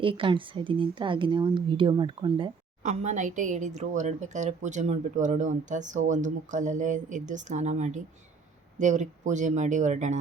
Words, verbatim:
ಹೇಗೆ ಕಾಣಿಸ್ತಾ ಇದ್ದೀನಿ ಅಂತ ಹಾಗೆಯೇ ಒಂದು ವಿಡಿಯೋ ಮಾಡಿಕೊಂಡೆ. ಅಮ್ಮ ನೈಟೇ ಹೇಳಿದರು ಹೊರಡಬೇಕಾದ್ರೆ ಪೂಜೆ ಮಾಡಿಬಿಟ್ಟು ಹೊರಡು ಅಂತ. ಸೊ ಒಂದು ಮುಕ್ಕಾಲಲ್ಲೇ ಎದ್ದು ಸ್ನಾನ ಮಾಡಿ ದೇವ್ರಿಗೆ ಪೂಜೆ ಮಾಡಿ ಹೊರಡೋಣ.